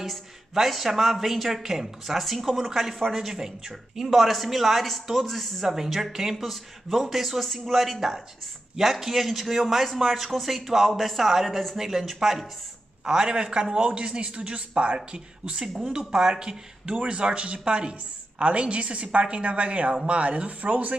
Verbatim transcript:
vai se chamar Avenger Campus, assim como no California Adventure. Embora similares, todos esses Avenger Campus vão ter suas singularidades. E aqui a gente ganhou mais uma arte conceitual dessa área da Disneyland de Paris. A área vai ficar no Walt Disney Studios Park, o segundo parque do Resort de Paris. Além disso, esse parque ainda vai ganhar uma área do Frozen